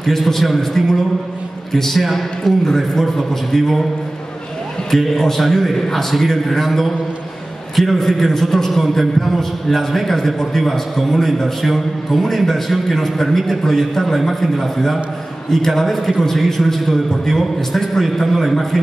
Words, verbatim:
Que esto sea un estímulo, que sea un refuerzo positivo, que os ayude a seguir entrenando. Quiero decir que nosotros contemplamos las becas deportivas como una inversión, como una inversión que nos permite proyectar la imagen de la ciudad, y cada vez que conseguís un éxito deportivo estáis proyectando la imagen